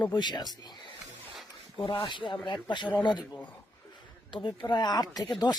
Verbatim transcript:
বসে আছি, ওরা আসলে আমরা এক পাশে রওনা দিব। তবে প্রায় আট থেকে দশ